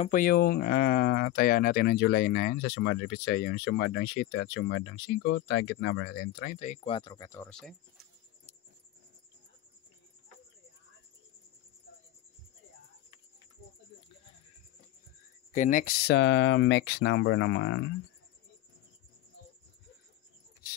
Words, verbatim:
Ito po yung uh, taya natin ng July nine sa sumad repeat yung sumad ng sheet at sumad ng five. Target number natin thirty-four fourteen. Okay, next uh, max number naman.